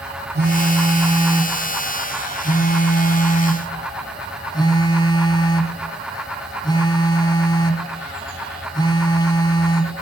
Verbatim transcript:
(no speech)